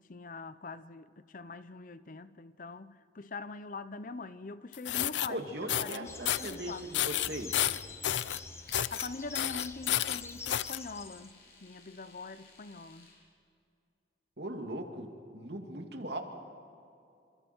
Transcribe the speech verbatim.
tinha quase, eu tinha mais de um e oitenta, então puxaram aí o lado da minha mãe, e eu puxei o do meu pai. Pô, de onde é essa descendência de vocês? A família da minha mãe tem descendência espanhola, minha bisavó era espanhola. Ô, louco, no- muito alto.